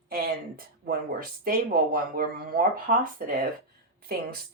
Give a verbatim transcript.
And when we're stable, when we're more positive, things